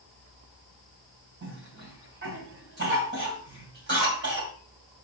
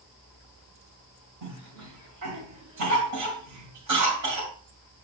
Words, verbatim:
(no speech)